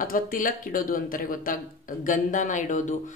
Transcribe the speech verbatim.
ಅಥವಾ ತಿಲಕ್ ಇಡೋದು ಅಂತಾರೆ ಗೊತ್ತಾ, ಗಂಧನ ಇಡೋದು,